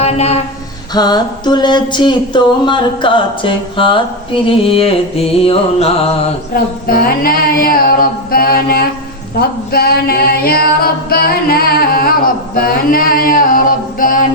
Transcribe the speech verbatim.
হাত তুলেছি তোমার কাছে, হাত ফিরিয়ে দিও না। রব্বানা ইয়া রব্বানা, রব্বানা ইয়া রব্বানা, রব্বানা ইয়া রব্বানা।